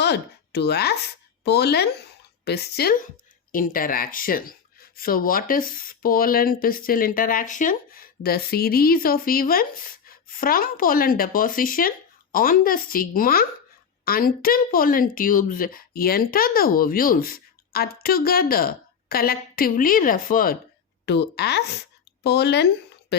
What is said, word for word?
word to as pollen-pistil interaction. So what is pollen-pistil interaction? The series of events from pollen deposition on the stigma until pollen tubes enter the ovules are together collectively referred to as pollen-pistil